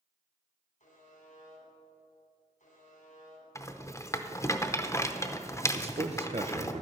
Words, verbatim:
Discussion.